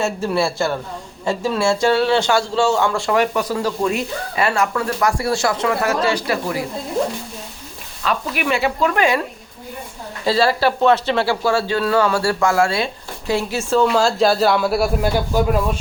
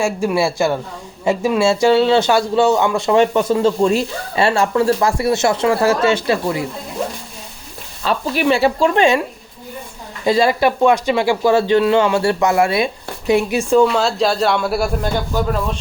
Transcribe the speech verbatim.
একদম ন্যাচারাল, একদম ন্যাচারাল সাজগুলো আমরা সবাই পছন্দ করি অ্যান্ড আপনাদের পাশে কিন্তু সবসময় থাকার চেষ্টা করি। আপু কি মেকআপ করবেন? এই যে আরেকটা আপু আসছে মেকআপ করার জন্য আমাদের পার্লারে। Thank you so much. যা যা আমাদের কাছে মেকআপ করবেন অবশ্যই